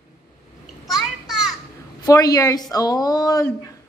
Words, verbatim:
Four pa. Four years old.